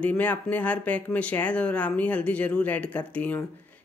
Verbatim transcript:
मैं अपने हर पैक में शहद और आमी हल्दी ज़रूर ऐड करती हूँ।